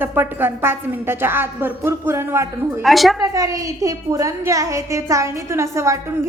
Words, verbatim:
तर पटकन पाच मिनिटाच्या आत भरपूर पुरण वाटून होईल. अशा प्रकारे इथे पुरण जे आहे ते चाळणीतून असं वाटून